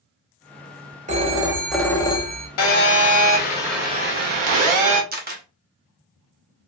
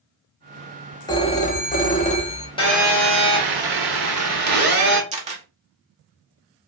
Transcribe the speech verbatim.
(no speech)